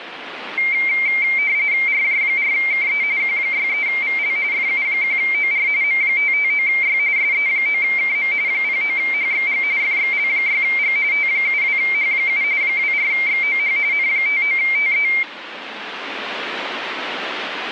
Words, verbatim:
(no speech)